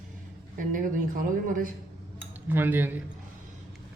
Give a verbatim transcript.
ਇੰਨੇ ਕੁ ਤੁਸੀਂ ਖਾ ਲਓਗੇ ਮਹਾਰਾਜ? ਹਾਂਜੀ ਹਾਂਜੀ।